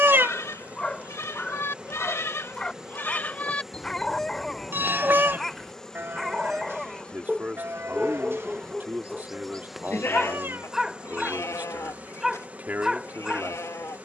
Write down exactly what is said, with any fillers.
His first blew two of the sailors all down over the stern, carried to the left.